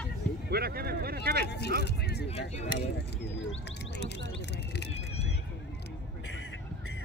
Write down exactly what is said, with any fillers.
Fuera, Kevin, fuera, Kevin. No.